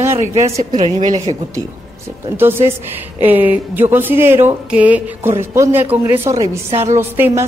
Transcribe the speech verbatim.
arreglarse, pero a nivel ejecutivo, ¿cierto? Entonces, eh, yo considero que corresponde al Congreso revisar los temas